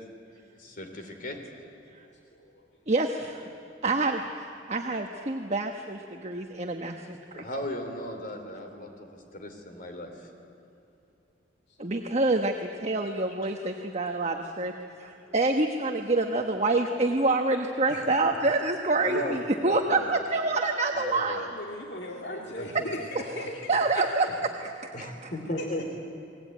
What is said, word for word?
Certificate? Yes, I have I have two bachelor's degrees and a master's degree. How you know that I have a lot of stress in my life? Because I can tell in your voice that you got a lot of stress. And you trying to get another wife and you already stressed out? That is crazy. You want another wife?